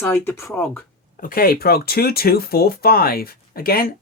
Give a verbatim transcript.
inside the prog. Okay, prog two two four five. Again,